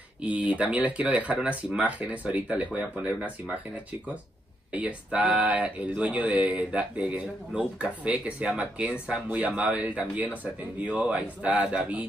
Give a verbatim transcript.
Y también les quiero dejar unas imágenes, ahorita les voy a poner unas imágenes, chicos. Ahí está el dueño de, de, de Noob Café, que se llama Kenza, muy amable, él también nos atendió. Ahí está David,